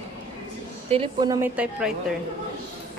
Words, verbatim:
Telepono na may typewriter.